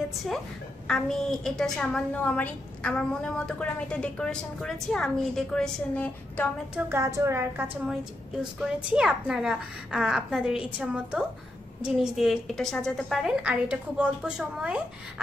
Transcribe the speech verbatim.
আমি এটা সামান্য আমার আমার মনের মতো করে আমি এটা ডেকোরেশন করেছি। আমি ডেকোরেশনে টমেটো, গাজর আর কাঁচামরিচ ইউজ করেছি। আপনারা আপনাদের ইচ্ছা মতো জিনিস দিয়ে এটা সাজাতে পারেন। আর এটা খুব অল্প সময়ে